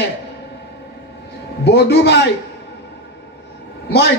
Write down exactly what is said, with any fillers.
বধু ভাই মই